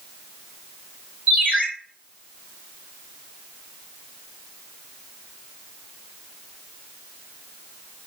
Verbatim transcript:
(no speech)